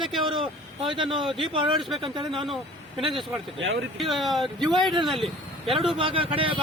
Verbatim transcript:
ಅವರು ಇದನ್ನು ದೀಪ ಅಳವಡಿಸಬೇಕಂತೇಳಿ ನಾನು ವಿನಂತಿಸಿಕೊಳ್ತೇನೆ. ಡಿವೈಡರ್ ನಲ್ಲಿ ಎರಡು ಭಾಗ ಕಡೆ